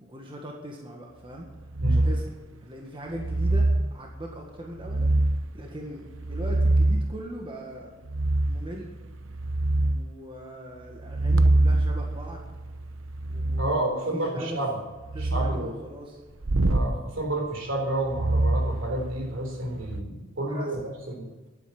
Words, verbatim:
وكل شويه تقعد تسمع بقى فاهم مش هتسمع لان في حاجات جديده عاجباك اكتر من الاول لكن دلوقتي الجديد كله بقى ممل والاغاني كلها شبه بعض اه خصوصا في الشعب الشعب خلاص اه خصوصا برضه في الشعب بقى والمهرجانات والحاجات دي تحس ان كل نفس